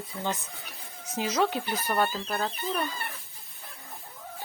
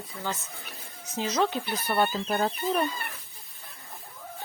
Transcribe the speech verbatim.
У нас сніжок і плюсова температура.